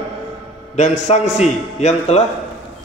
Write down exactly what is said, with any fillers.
dan sanksi yang telah